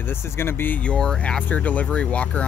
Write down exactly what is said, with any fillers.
This is going to be your after delivery walk around.